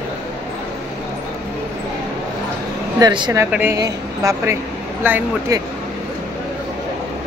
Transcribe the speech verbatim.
दर्शनाकडे बापरे लाईन मोठी आहे.